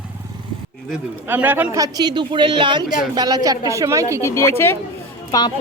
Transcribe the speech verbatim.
আমরা এখন খাচ্ছি দুপুরের লাঞ্চ বেলা চারটের সময়। কি কি দিয়েছে? পাঁপড়